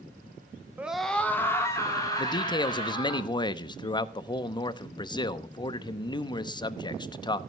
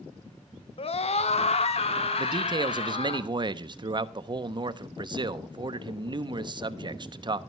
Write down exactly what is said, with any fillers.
The details of his many voyages throughout the whole north of Brazil afforded him numerous subjects to talk